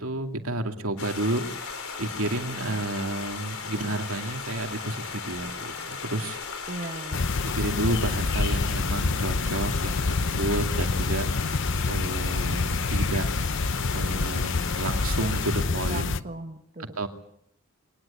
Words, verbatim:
Itu kita harus coba dulu pikirin, eee, gimana rasanya saya ada di posisi dia gitu. Terus Iya. pikirin dulu bahasa yang memang cocok, yang lembut dan juga, eee, tidak, eee, langsung to the point Langsung to the atau point.